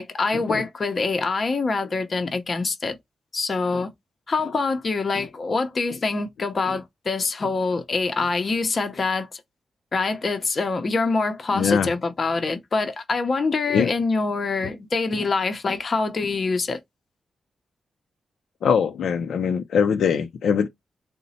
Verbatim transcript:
Like, I work with A I rather than against it. So, how about you? Like, what do you think about this whole A I? You said that, right? It's uh, you're more Yeah. positive about it, but I wonder Yeah. in your daily life, like, how do you use it? Oh man, I mean every day, every